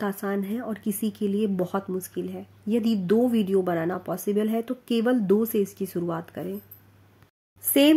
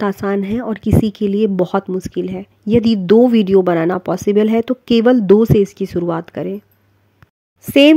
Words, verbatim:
आसान है और किसी के लिए बहुत मुश्किल है। यदि दो वीडियो बनाना पॉसिबल है तो केवल दो से इसकी शुरुआत करें। सेम